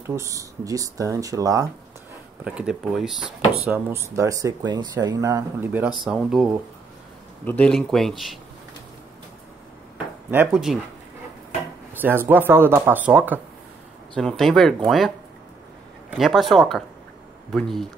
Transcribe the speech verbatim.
distante lá, para que depois possamos dar sequência aí na liberação do, do delinquente. Né, Pudim? Você rasgou a fralda da Paçoca? Você não tem vergonha? Né, Paçoca? Bonito.